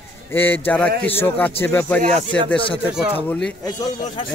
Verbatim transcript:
যারা কৃষক আছে, ব্যাপারী আছে, এদের সাথে কথা বলি।